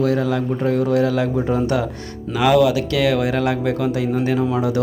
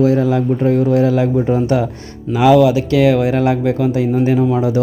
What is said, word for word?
Viral ಆಗಿಬಿಟ್ರು ಇವರು viral ಆಗಿಬಿಟ್ರು ಅಂತ ನಾವು ಅದಕ್ಕೆ ವೈರಲ್ ಆಗಬೇಕು ಅಂತ ಇನ್ನೊಂದೇನೋ ಮಾಡೋದು.